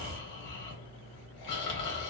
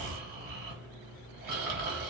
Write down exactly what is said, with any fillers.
(no speech)